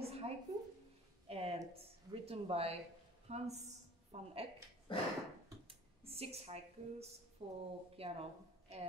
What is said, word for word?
It's Haiku and written by Hans van Eyck. Six haikus for piano. And